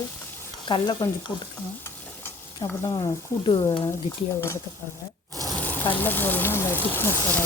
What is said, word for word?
கடலை கொஞ்சம் போட்டுக்கலாம், அப்போ தான் கூட்டு கெட்டியாக வர்றதுக்காக. கடலை போடலாம் அந்த திக்னஸ் வராது.